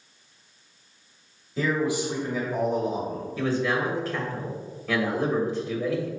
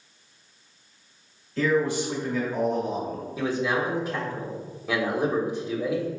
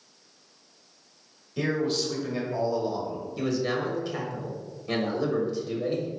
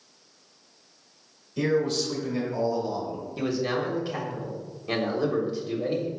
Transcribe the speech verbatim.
Fear was sweeping it all along. It was now in the capital and at liberty to do anything